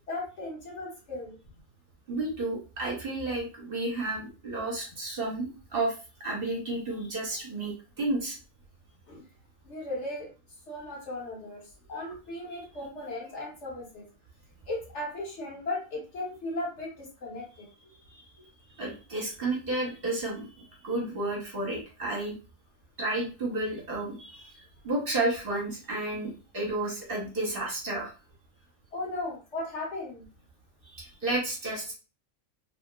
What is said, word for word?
that tangible skill. Me too. I feel like we have lost some of ability to just make things. We rely so much on others, on pre-made components and services. It's efficient, but it can feel a bit disconnected. Uh, disconnected is a good word for it. I tried to build a bookshelf once and it was a disaster. Oh no, what happened? Let's just